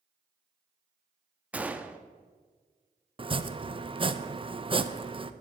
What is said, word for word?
(no speech)